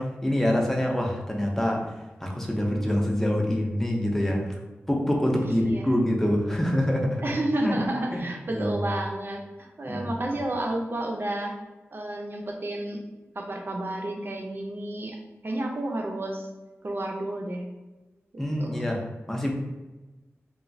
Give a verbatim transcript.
ini ya rasanya, wah ternyata aku sudah berjuang sejauh ini gitu ya. Puk-puk untuk Iya. diriku gitu. Betul banget. Eee, Mhm. makasih loh Alfa udah, eee, nyempetin kabar-kabarin kayak gini. Kayaknya aku harus keluar dulu deh, Mmm, gitu. iya. Makasih